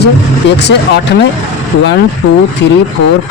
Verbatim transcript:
एक से आठ में वन टू थ्री फोर